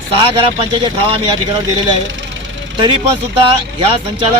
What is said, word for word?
सहा ग्रामपंचायतचे ठराव आम्ही या ठिकाणावर दिलेले आहे, तरी पण सुद्धा या संचालक